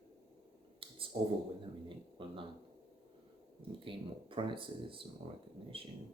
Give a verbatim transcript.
it's overwhelming. Well, now you gain more prizes, more recognition,